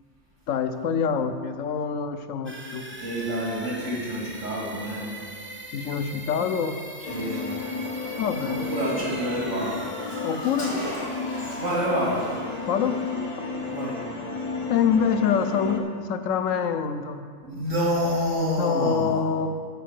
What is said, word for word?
Dai, spariamo, che se no non usciamo più. E dai, metti vicino Chicago, eh. Vicino Chicago? Sì. Va bene. Oppure accendere qua. Oppure? Vale, va. Vado? Vale. E invece a San Sacramento. No! No!